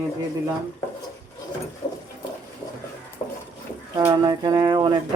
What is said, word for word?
দিয়ে দিলাম, কারণ এখানে অনেক